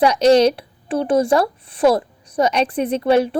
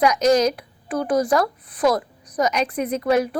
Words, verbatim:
चा eight, to to जा four. So x is equal to